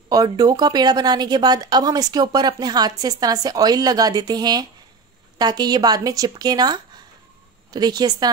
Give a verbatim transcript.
और डो का पेड़ा बनाने के बाद अब हम इसके ऊपर अपने हाथ से इस तरह से ऑयल लगा देते हैं ताकि ये बाद में चिपके ना। तो देखिए इस तरह